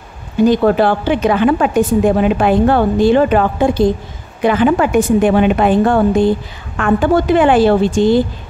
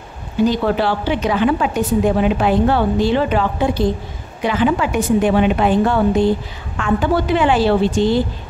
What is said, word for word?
నీకో డాక్టర్ గ్రహణం పట్టేసిందేమోనని భయంగా ఉంది. నీలో డాక్టర్కి గ్రహణం పట్టేసిందేమోనని భయంగా ఉంది. అంత మొత్తం ఎలా అయ్యావు విజయ్?